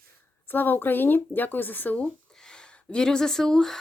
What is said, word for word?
Слава Україні! Дякую ЗСУ! Вірю в ЗСУ,